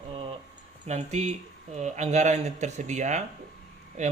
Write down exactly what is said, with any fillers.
uh, nanti uh, anggaran yang tersedia